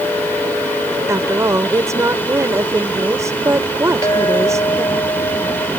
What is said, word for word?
After all, it's not when a thing is, but what it is that